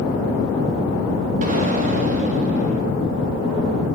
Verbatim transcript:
(no speech)